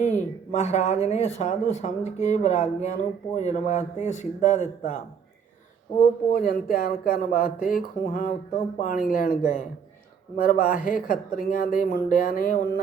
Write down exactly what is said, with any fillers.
ਮਹਾਰਾਜ ਨੇ ਸਾਧੂ ਸਮਝ ਕੇ ਵੈਰਾਗੀਆਂ ਨੂੰ ਭੋਜਨ ਵਾਸਤੇ ਸਿੱਧਾ ਦਿੱਤਾ। ਉਹ ਭੋਜਨ ਤਿਆਰ ਕਰਨ ਵਾਸਤੇ ਖੂਹਾਂ ਉੱਤੋਂ ਪਾਣੀ ਲੈਣ ਗਏ। ਮਰਵਾਹੇ ਖੱਤਰੀਆਂ ਦੇ ਮੁੰਡਿਆਂ ਨੇ ਉਹਨਾਂ